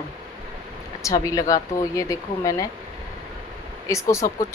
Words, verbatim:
अच्छा भी लगा। तो ये देखो मैंने इसको सब कुछ